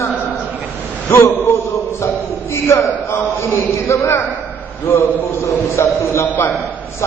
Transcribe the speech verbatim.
dua kosong satu tiga tahun ini kita menang dua kosong satu lapan.